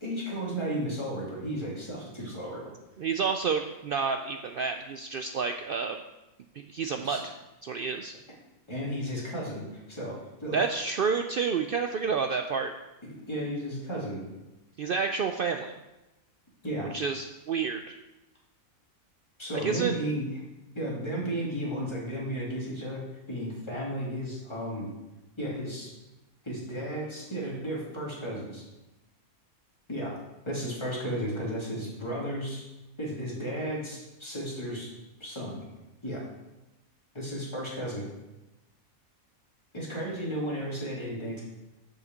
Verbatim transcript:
Ichiko is not even a Soul Reaper. He's a substitute Soul Reaper. He's also not even that. He's just like uh, he's a mutt. That's what he is. And he's his cousin. So that's true too. You kind of forget about that part. Yeah, he's his cousin. He's actual family. Yeah, which is weird. So like, is it? Being, yeah, them being evil and like them being against each other, being family. His um, yeah, his his dad's yeah, they're first cousins. Yeah, that's his first cousin because that's his brother's, his, his dad's sister's son. Yeah, this is his first cousin. It's crazy no one ever said anything